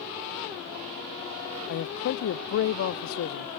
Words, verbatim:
I have plenty of brave officers